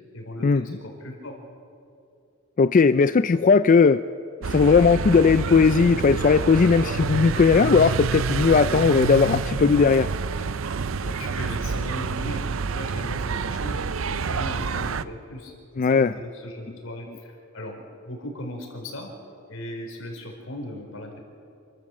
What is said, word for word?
Mmh. c'est encore plus fort. OK, mais est-ce que tu crois que ça vaut vraiment le coup d'aller à une poésie, tu vois, une soirée de poésie même si tu n'y connais rien ou alors faut peut-être mieux attendre et d'avoir un petit peu lu derrière? Je sais pas du tout, heu, je je suis pas je suis pas plus Ouais. friand de ce genre de soirée. Alors, beaucoup commencent comme ça et se laissent surprendre, heu, par la qualité.